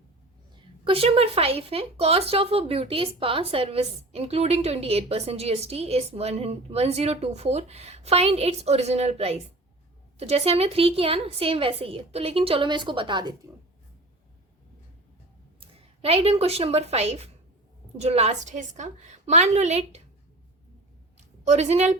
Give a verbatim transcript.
Question number five है cost of a beauty spa service including twenty-eight percent G S T is one thousand twenty-four. Find its original price. तो जैसे हमने three किया ना same वैसे ही है, तो लेकिन चलो मैं इसको बता देती हूँ. राइट इन क्वेश्चन नंबर फाइव जो लास्ट है इसका, मान लो लेट ओरिजिनल